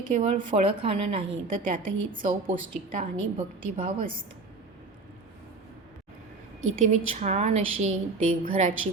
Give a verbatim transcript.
केवळ फळं खाणं नाही, तर त्यातही चव, पौष्टिकता आणि भक्तिभाव असतो. इथे मी छान अशी देवघराची